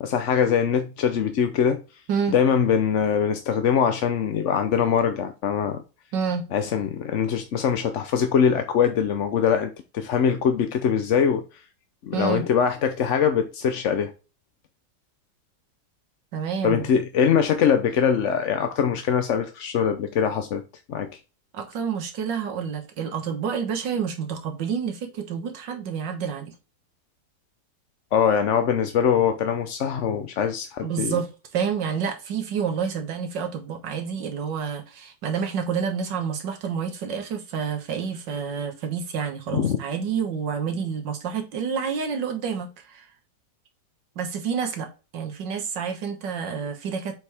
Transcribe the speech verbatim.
مثلا حاجة زي النت، شات جي بي تي وكده، مم. دايما بن... بنستخدمه عشان يبقى عندنا مرجع، فاهمة؟ مم. بحيث ان إن انت مش- مثلا مش هتحفظي كل الاكواد اللي موجودة، لا انت بتفهمي الكود بيتكتب ازاي، ولو انت مم. بقى احتجتي حاجة بتسيرش عليها. طب انت تمام. ايه المشاكل اللي قبل كده اللي... يعني اكتر مشكلة مثلا قابلتك في الشغل قبل كده حصلت معاكي؟ اكتر مشكله هقول لك، الاطباء البشري مش متقبلين لفكره وجود حد بيعدل عليه. اه يعني هو بالنسبة له هو كلامه الصح ومش عايز حد ي... بالظبط، فاهم يعني. لا، في في والله صدقني في اطباء عادي اللي هو ما دام احنا كلنا بنسعى لمصلحه المريض في الاخر، ف... فايه ف... فبيس يعني خلاص عادي، واعملي لمصلحه العيان اللي قدامك. بس في ناس لا، يعني في ناس عارف انت، في دكاتره